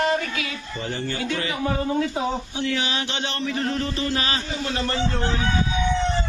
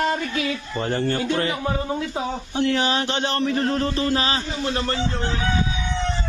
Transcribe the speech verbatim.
Ricky. Walang niya, pre. Hindi na ako marunong nito. Ano yan? Kala ko may luluto na. Ano mo naman yun?